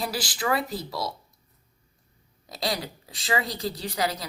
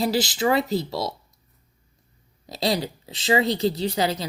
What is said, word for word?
and destroy people. And sure, he could use that against